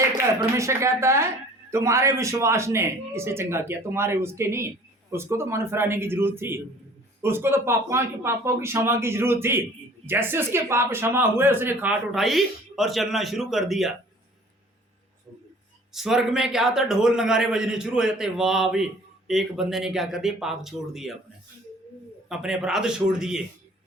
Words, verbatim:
परमेश्वर कहता है तुम्हारे विश्वास ने इसे चंगा किया, तुम्हारे उसके नहीं। उसको तो मन फिराने की जरूरत थी, उसको तो पापों के पापों की क्षमा की जरूरत थी। जैसे उसके पाप क्षमा हुए उसने खाट उठाई और चलना शुरू कर दिया। स्वर्ग में क्या होता, ढोल नगारे बजने शुरू हो जाते। वाह भी, एक बंदे ने क्या कर दिया, पाप छोड़ दिया, अपने अपने अपराध छोड़ दिए।